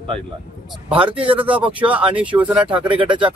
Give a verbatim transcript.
Timeline. Bharatiya Janata पक्ष आणि शिवसेना ठाकरे गटाच्या